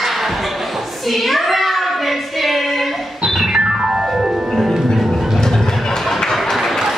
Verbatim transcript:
See you around, Winston.